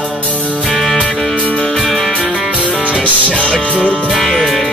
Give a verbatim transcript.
Just shout a good